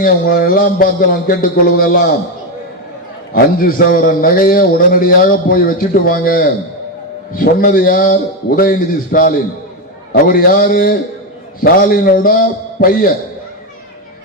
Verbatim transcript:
எல்லாம் பார்த்து நான் கேட்டுக்கொள்வதெல்லாம் அஞ்சு சவரன் நகையை உடனடியாக போய் வச்சுட்டு வாங்க. சொன்னது யார்? உதயநிதி ஸ்டாலின். அவர் யாரு? ஸ்டாலினோட பையன்.